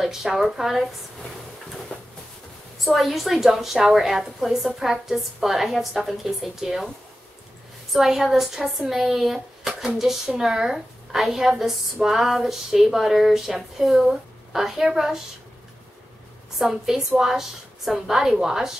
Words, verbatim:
like shower products. So I usually don't shower at the place of practice, but I have stuff in case I do. So I have this Tresemme conditioner. I have this Suave Shea Butter shampoo, a hairbrush, some face wash, some body wash,